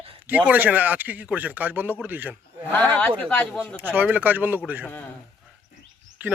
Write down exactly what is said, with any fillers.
কি করেছেন আজকে? কি করেছেন? কাজ বন্ধ করে দিয়েছেন? হ্যাঁ, আজকে কাজ বন্ধ থাকে, সবাই মিলে কাজ বন্ধ করেছেন।